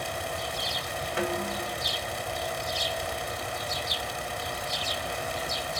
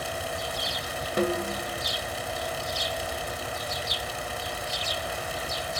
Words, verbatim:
(no speech)